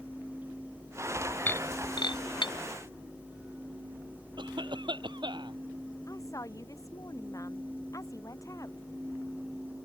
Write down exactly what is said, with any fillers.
I saw you this morning, Mum, as you went out.